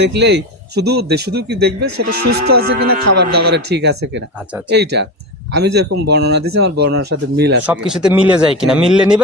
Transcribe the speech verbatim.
দেখলেই শুধু শুধু কি দেখবে সেটা সুস্থ আছে কিনা, খাবার দাবারে ঠিক আছে কিনা। আচ্ছা, এইটা আমি যেরকম বর্ণনা দিচ্ছি আমার বর্ণনার সাথে মিল আছে, সবকিছুতে মিলে যায় কিনা, মিললে নিবে।